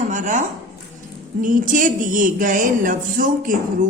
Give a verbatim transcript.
हमारा नीचे दिए गए लफ्जों के हरूफ